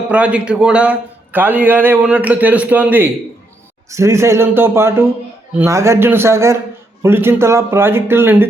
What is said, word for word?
Project కూడా ఖాళీగానే ఉన్నట్లు తెలుస్తోంది. శ్రీశైలంతో పాటు నాగార్జున సాగర్, పులిచింతల ప్రాజెక్టుల నుండి